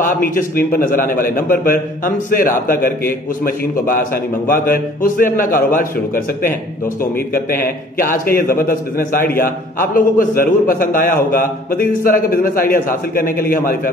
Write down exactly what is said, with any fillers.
आप नीचे स्क्रीन पर नजर आने वाले नंबर पर हमसे राब्ता करके उस मशीन को बआसानी मंगवा कर उससे अपना कारोबार शुरू कर सकते हैं। दोस्तों उम्मीद करते हैं कि आज का ये जबरदस्त बिजनेस आइडिया आप लोगों को जरूर पसंद आया होगा। मज़ीद इस तरह के बिजनेस आइडियाज हासिल करने के लिए हमारी